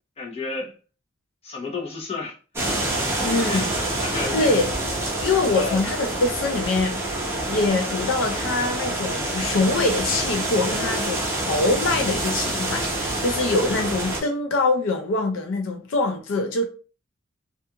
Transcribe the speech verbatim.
感觉什么都不是事儿。嗯，对，因为我从他的这个诗里面也读到了他那种雄伟的气魄和他那种豪迈的一个情怀，就是有那种登高远望的那种壮志，就